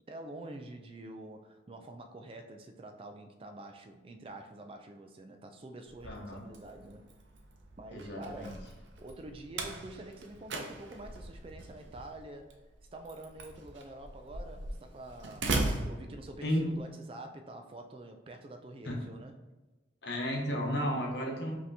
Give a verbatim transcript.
É longe de, um- de uma forma correta de se tratar alguém que tá abaixo, entre aspas, abaixo de você, né? Tá sob a sua Aham, responsabilidade, né? Mas, cara, exatamente. outro dia eu gostaria que você me contasse um pouco mais da sua experiência na Itália. Você tá morando em outro lugar da Europa agora? Você tá com a... Eu vi que no seu perfil do Em- WhatsApp tá uma foto perto da Torre Eiffel, né? É, então, não, agora eu tô